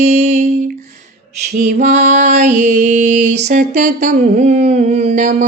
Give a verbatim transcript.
शिवाये सततं नमः।